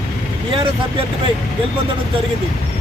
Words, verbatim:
TRS అభ్యర్థిపై గెలుపొందడం జరిగింది.